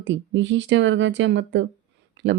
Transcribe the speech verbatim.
होती. विशिष्ट वर्गाच्या मतलब